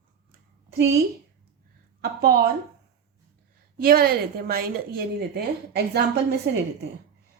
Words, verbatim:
three upon ये वाले लेते हैं, माइनस ये नहीं लेते हैं, एग्जाम्पल में से ले लेते हैं,